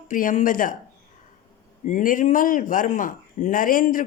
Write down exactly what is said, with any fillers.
Priyambada, Nirmal Verma, Narendra